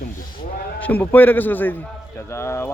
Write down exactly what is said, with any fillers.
शंभू पैर कसं कसं आहे ती त्याचा